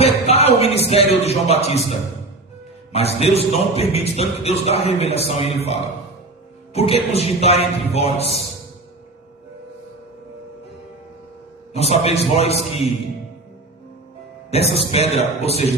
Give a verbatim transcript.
completar o ministério de João Batista. Mas Deus não permite, tanto que Deus dá a revelação e Ele fala: por que cogitar entre vós? Não sabeis vós que dessas pedras, ou seja,